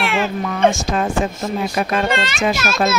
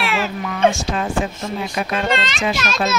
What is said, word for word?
মাছ টাছ একদম একাকার করছে আর সকাল